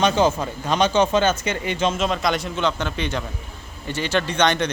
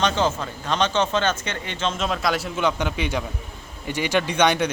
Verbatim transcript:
ধামাকা অফারে ধামাকা অফারে আজকের এই জমজমের কালেকশনগুলো আপনারা পেয়ে যাবেন। এই যে এটার ডিজাইনটা